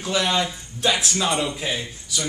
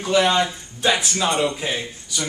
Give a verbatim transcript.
That's not okay. So